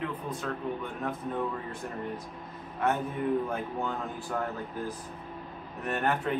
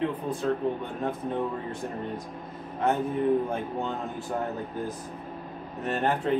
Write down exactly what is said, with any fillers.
do a full circle, but enough to know where your center is. I do like one on each side like this, and then after I